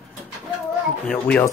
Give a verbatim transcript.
You know, we also